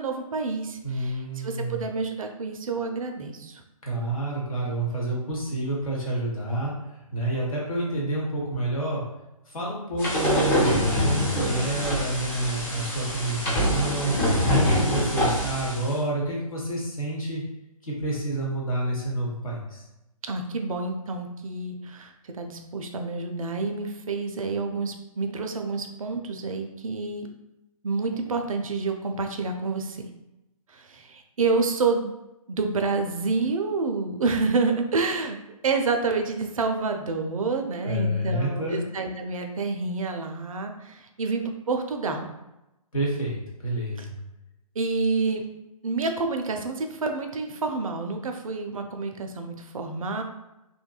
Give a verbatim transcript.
novo país. Se você puder me ajudar com isso, eu agradeço. Claro, claro, vamos fazer o possível para te ajudar, né, e até para eu entender um pouco melhor, fala um pouco onde onde você mora, né, a sua comunicação, como que você está agora, o que que você sente que precisa mudar nesse novo país? Ah, que bom então que você está disposto a me ajudar e me fez aí alguns me trouxe alguns pontos aí que muito importantes de eu compartilhar com você. Eu sou do Brasil, exatamente de Salvador, né, então eu Certo. saí da minha terrinha lá e vim para Portugal. Perfeito, beleza. E minha comunicação sempre foi muito informal, nunca fui uma comunicação muito formal.